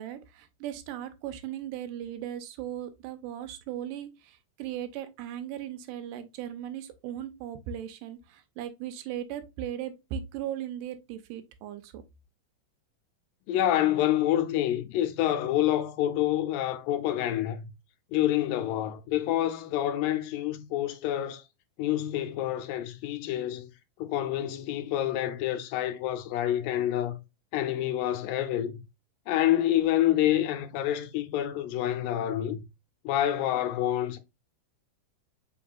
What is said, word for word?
They start questioning their leaders. So the war slowly created anger inside like Germany's own population, like which later played a big role in their defeat also. Yeah, and one more thing is the role of photo uh, propaganda during the war because governments used posters, newspapers, and speeches to convince people that their side was right and the enemy was evil. And even they encouraged people to join the army, buy war bonds,